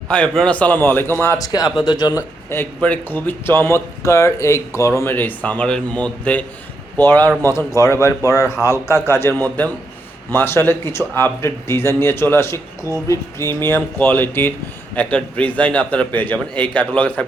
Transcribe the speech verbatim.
Hi everyone, আসসালামু আলাইকুম। আজকে আপনাদের জন্য একবারে খুবই চমৎকার এই গরমের এই সামারের মধ্যে পরার মতন ঘরে বাইরে পরার হালকা কাজের মধ্যে মাশাআল্লাহ কিছু আপডেট ডিজাইন নিয়ে চলে আসি। খুবই প্রিমিয়াম কোয়ালিটির একটা ডিজাইন আপনারা পেয়ে যাবেন। এই ক্যাটালগে থাকবে